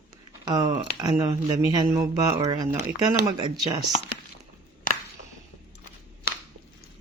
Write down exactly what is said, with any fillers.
Oh, ano, damihan mo ba or ano? Ikaw na mag-adjust.